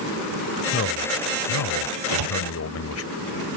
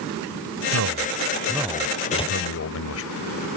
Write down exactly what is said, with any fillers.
No, no, there's only your English.